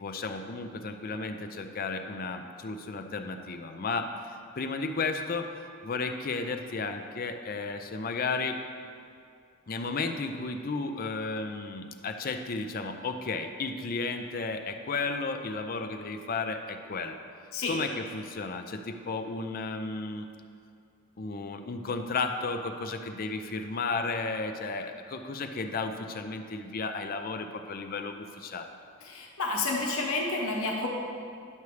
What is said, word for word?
possiamo comunque tranquillamente cercare una soluzione alternativa. Ma prima di questo vorrei chiederti anche, ehm, se magari nel momento in cui tu, ehm, accetti diciamo: "Okay, il cliente è quello, il lavoro che devi fare è quello." Sì. Com'è che funziona? C'è tipo un mhmm, un un contratto, qualcosa che devi firmare, cioè co cos'è che dà ufficialmente il via ai lavori proprio a livello ufficiale? Ma semplicemente una mia co